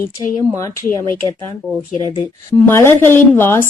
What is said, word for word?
நிச்சயம் மாற்றியமைக்கத்தான் போகிறது. மலர்களின் வாசம்